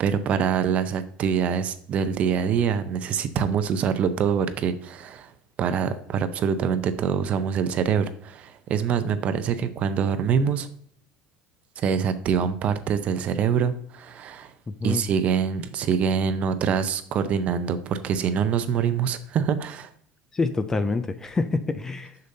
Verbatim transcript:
pero para las actividades del día a día necesitamos usarlo todo porque para, para absolutamente todo usamos el cerebro. Es más, me parece que cuando dormimos se desactivan partes del cerebro y Ujú. siguen, siguen otras coordinando, porque si no nos morimos. Sí, totalmente.